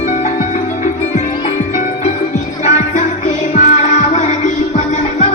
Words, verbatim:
(no speech)